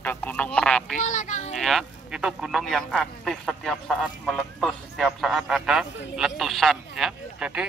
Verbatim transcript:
Ada Gunung Merapi, ya, itu gunung yang aktif setiap saat meletus, setiap saat ada letusan, ya. Jadi